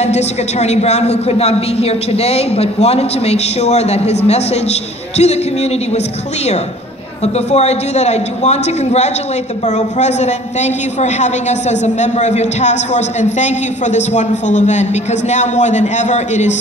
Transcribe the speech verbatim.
District Attorney Brown, who could not be here today, but wanted to make sure that his message to the community was clear. But before I do that, I do want to congratulate the Borough President. Thank you for having us as a member of your task force, and thank you for this wonderful event, because now more than ever, it is